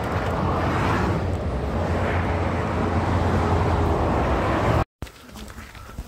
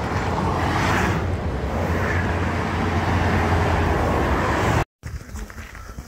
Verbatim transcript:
(no speech)